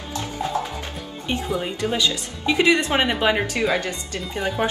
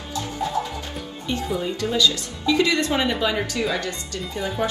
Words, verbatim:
equally delicious. You could do this one in a blender too, I just didn't feel like washing